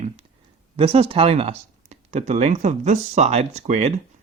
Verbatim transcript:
This is telling us that the length of this side squared